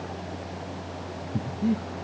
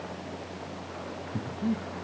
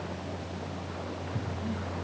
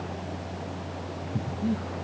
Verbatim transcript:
(no speech)